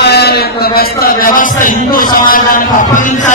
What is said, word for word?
వ్యవస్థ వ్యవస్థ హిందూ సమాజానికి అప్పగించాలి.